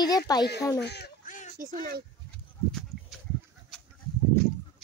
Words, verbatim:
পায়খানা কিছু নাই।